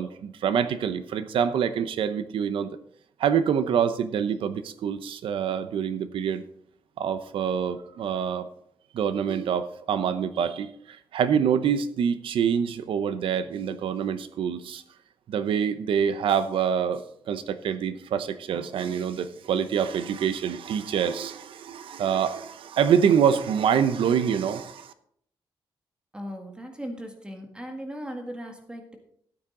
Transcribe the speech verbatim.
dramatically. For example, I can share with you, you know, the, have you come across the Delhi public schools uh, during the period of uh, uh, government of Aam Aadmi Party? Have you noticed the change over there in the government schools, the way they have uh, constructed the infrastructures and you know the quality of education, teachers, uh, everything was mind blowing. You know. Oh, that's interesting. And you know, another aspect